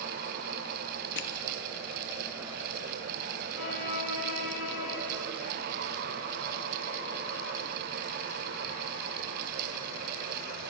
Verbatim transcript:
(no speech)